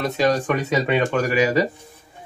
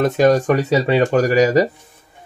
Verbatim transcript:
சொல்லி சேல் பண்ணிட போகிறது கிடையாது.